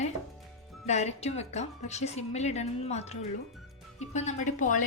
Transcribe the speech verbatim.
ഡയറക്റ്റും വെക്കാം, പക്ഷേ സിമ്മിലിടണം എന്ന് മാത്രമേ ഉള്ളൂ. ഇപ്പോൾ നമ്മുടെ പോള